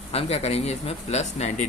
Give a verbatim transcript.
हम क्या करेंगे इसमें प्लस नाइन्टी